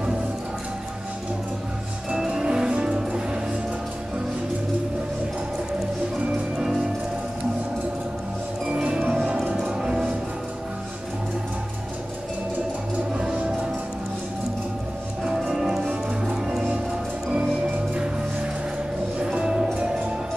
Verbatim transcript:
(no speech)